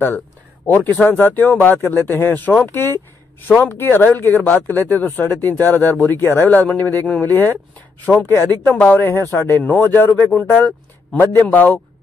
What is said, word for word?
तल। और किसान साथियों बात कर लेते हैं सौंफ की। सौंफ की अराइवल की अगर बात कर लेते हैं तो साढ़े तीन चार हजार बोरी की अराइवल आज मंडी में देखने को मिली है। सौंफ के अधिकतम भाव रहे हैं साढ़े नौ हजार रुपए कुंटल, मध्यम भाव